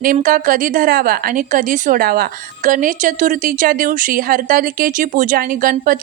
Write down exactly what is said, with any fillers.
नेमका कधी धरावा आणि कधी सोडावा. गणेश चतुर्थीच्या दिवशी हरतालिकेची पूजा आणि गणपती